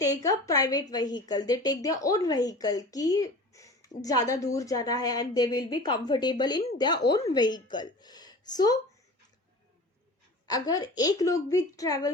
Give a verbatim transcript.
Take a private vehicle, they take their own vehicle कि ज़्यादा दूर जाना है and they will be comfortable in their own vehicle. सो अगर एक लोग भी ट्रैवल